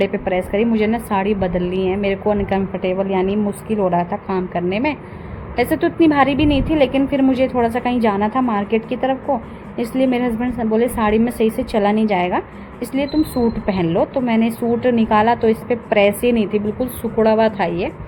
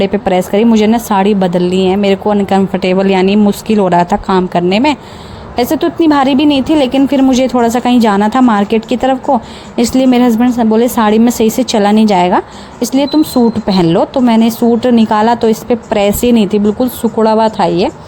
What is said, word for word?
पे प्रेस करी। मुझे ना साड़ी बदलनी है, मेरे को अनकम्फर्टेबल यानी मुश्किल हो रहा था काम करने में। ऐसे तो इतनी भारी भी नहीं थी, लेकिन फिर मुझे थोड़ा सा कहीं जाना था मार्केट की तरफ को, इसलिए मेरे हस्बैंड बोले साड़ी में सही से चला नहीं जाएगा, इसलिए तुम सूट पहन लो। तो मैंने सूट निकाला तो इस पर प्रेस ही नहीं थी, बिल्कुल सिकुड़ा हुआ था ये।